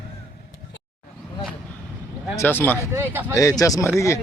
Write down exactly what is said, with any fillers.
चश्मा ए चश्मा देखिए